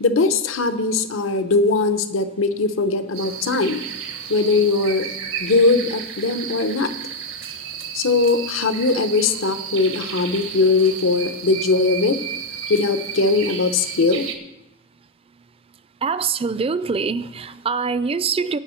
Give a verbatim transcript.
The best hobbies are the ones that make you forget about time, whether you're good at them or not. So, have you ever stuck with a hobby purely for the joy of it without caring about skill? Absolutely. I used to do